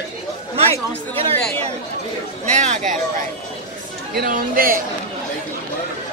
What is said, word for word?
Mike, so I'm still get on her deck. In. Now I got it right. Get on deck.